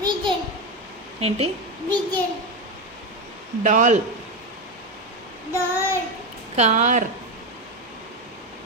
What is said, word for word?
ఏంటి doll car